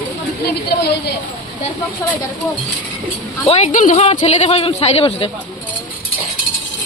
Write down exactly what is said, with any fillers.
ও একদম দেখো আমার ছেলে দেখো একদম সাইডে বসে দেখো